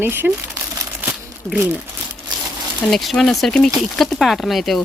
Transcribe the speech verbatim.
Combination green. Next one వచ్చేసరికి మీకు ikat pattern అయితే